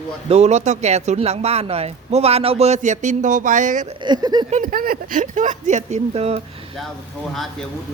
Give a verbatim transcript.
ดูรถเท่าแก่ศูนย์หลังบ้านหน่อยเมื่อวานเอาเบอร์เสียตินโทรไปเสียตินโทรโทรหาเสียวุฒิ